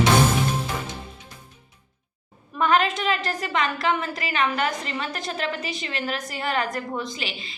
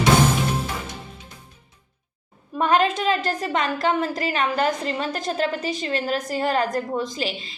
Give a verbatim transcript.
महाराष्ट्र राज्याचे बांधकाम मंत्री नामदार श्रीमंत छत्रपती शिवेंद्रसिंह राजे भोसले